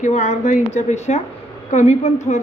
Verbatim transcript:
किंवा अर्धा इंचापेक्षा कमी पण थर